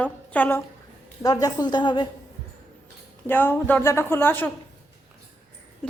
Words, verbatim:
চলো দরজা খুলতে হবে, যাও দরজাটা খোলো, আসো।